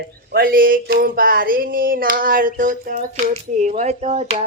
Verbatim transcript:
ઓલી કુંભારીની નાળ તો સૂતી હોય તો